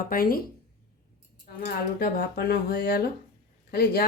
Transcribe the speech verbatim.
ভাপাইনি আমার আলুটা ভাপানো হয়ে গেল খালি যা